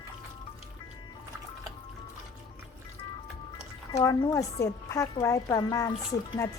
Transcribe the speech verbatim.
พอนวดเสร็จพักไว้ประมาณสิบนา